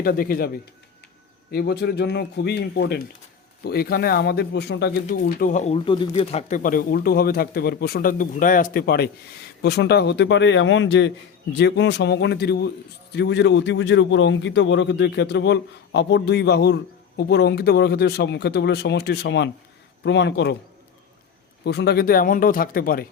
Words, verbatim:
এটা দেখে যাবে, এই বছরের জন্য খুবই ইম্পর্টেন্ট। তো এখানে আমাদের প্রশ্নটা কিন্তু উল্টো উল্টো দিক দিয়ে থাকতে পারে, উল্টোভাবে থাকতে পারে, প্রশ্নটা কিন্তু ঘুরায় আসতে পারে। প্রশ্নটা হতে পারে এমন যে যে কোনো সমকোণী ত্রিভুজ ত্রিভুজের অতিভুজের উপর অঙ্কিত বর্গক্ষেত্রের ক্ষেত্রফল অপর দুই বাহুর উপর অঙ্কিত বর্গক্ষেত্রের ক্ষেত্রফলের সমষ্টির সমান প্রমাণ করো। প্রশ্নটা কিন্তু এমনটাও থাকতে পারে।